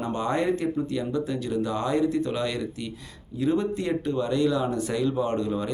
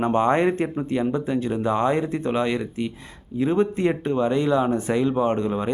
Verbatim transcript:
நம்ம ஆயிரத்தி எட்நூற்றி எண்பத்தஞ்சிலேருந்து ஆயிரத்தி தொள்ளாயிரத்தி இருபத்தி எட்டு வரையிலான செயல்பாடுகள் வரை